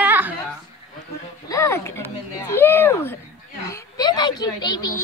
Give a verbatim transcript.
Yeah. Look, it's you. Look like you, baby.